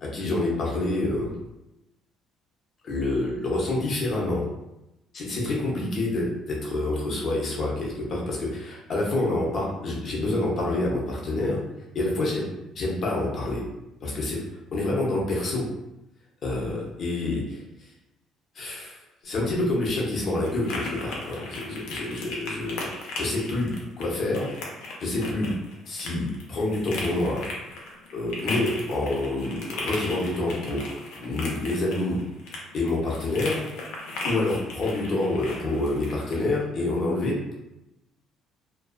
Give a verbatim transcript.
à qui j'en ai parlé, heu, le le ressentent différemment. C'est c'est très compliqué d'être d'être, heu, entre soi et soi quelque part parce qu'à la fois on en parle j j'ai besoin d'en parler à mon partenaire et à la fois j'aime j'aime pas en parler parce que c'est on est vraiment dans le perso, heu et c'est un petit peu comme le chien qui se mord la queue quelque part, quoi. Je je je je je je sais plus quoi faire, je sais plus si prendre du temps pour moi, heu, ou en retirant du temps pour mes amis et mon partenaire, ou alors prendre du temps, heu, pour, heu, mes partenaires et en enlever